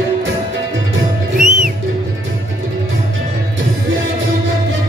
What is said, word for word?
(no speech)